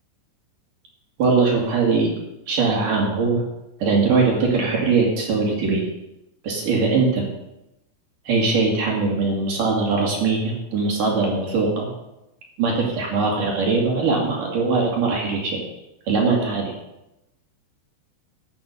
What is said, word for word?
والله شوف هذه شائعة عامة، هو الأندرويد يعطيك الحرية إنك تسوي اللي تبيه، بس إذا أنت أي شيء تحمله من المصادر الرسمية والمصادر الموثوقة، ما تفتح مواقع غريبة، لا ما جوالك ما راح يجيك شيء، الأمان عالي.